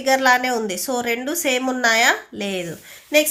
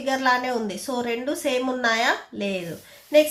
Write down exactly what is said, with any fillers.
Figure లానే ఉంది. So రెండు సేమ్ ఉన్నాయా? లేదు. నెక్స్ట్